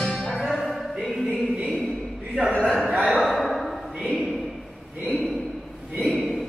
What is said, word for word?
停停停，举脚的人加油！停停停。